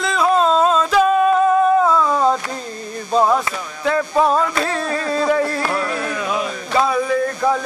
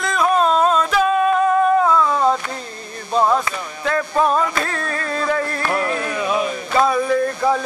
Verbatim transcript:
हो जाती वास्ते पांदी रही गल गल